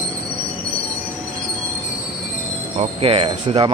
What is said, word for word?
Oke, sudah